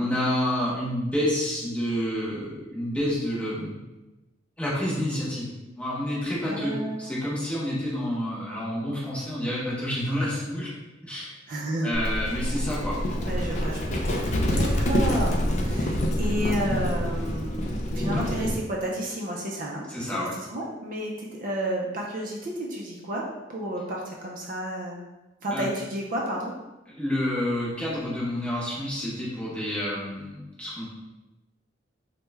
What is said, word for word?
On a une baisse de une baisse de le la prise d'initiative. Voilà, on est très pâteux. C'est comme si on était dans, heu, alors en bon français, on dirait patauger dans la semoule. Heu, mais c'est ça, quoi. Ouais, je vois, je vois. D'accord et hem, finalement, tu es resté quoi? Tu as dit six mois, c'est ça, hein? C'est Tu es ça, ouais. resté six mois, mais tu étais heu, par curiosité, tu étudies quoi pour, heu, partir comme ça, heu? Enfin, tu as Heu, étudié quoi, pardon? le cadre de mon Erasmus, c'était pour des, hem, ce qu'on